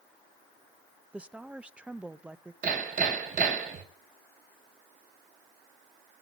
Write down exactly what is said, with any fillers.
The stars trembled like regrets.